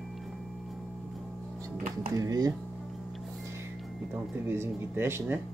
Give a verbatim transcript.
Essa T V. Então, um TVzinho de teste, né?